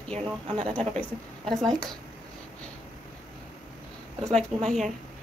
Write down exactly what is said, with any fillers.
You know, I'm not that type of person. I just like, I just like to do my hair